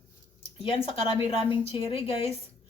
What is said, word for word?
Yan sa karami-raming cherry guys.